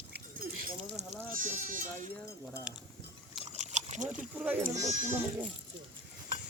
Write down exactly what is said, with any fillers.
गाई है घोड़ा मैं तो पूरा ये ना पूरा मुझे